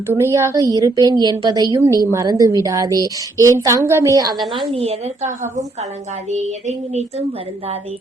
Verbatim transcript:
துணையாக இருப்பேன் என்பதையும் நீ மறந்து விடாதே என் தங்கமே. அதனால் நீ எதற்காகவும் கலங்காதே, எதை நினைத்தும் வருந்தாதே.